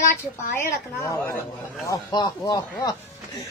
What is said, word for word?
छुपाए रखना। वाह वाह वाह।